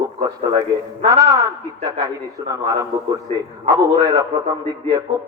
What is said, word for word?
খুব কষ্ট লাগে। নানান কিচ্ছা কাহিনী শোনানো আরম্ভ করছে। আবু হুরায়রা প্রথম দিক দিয়ে খুব